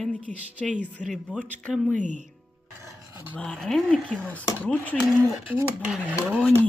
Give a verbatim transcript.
Вареники ще й з грибочками. Вареники розкручуємо у бульйоні.